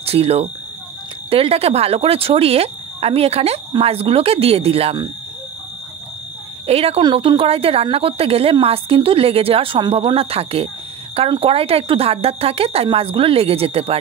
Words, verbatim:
ছিল। তেলটাকে ভালো করে ছড়িয়ে আমি এখানে মাছগুলোকে দিয়ে দিলাম। এইরকম নতুন কড়াইতে রান্না করতে গেলে মাছ কিন্তু লেগে যাওয়ার সম্ভাবনা থাকে, কারণ কড়াইটা একটু ধার ধার থাকে, তাই মাছগুলো লেগে যেতে পারে।